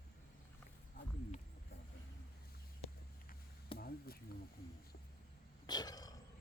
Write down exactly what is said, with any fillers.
아들이 많이 드시면 먹고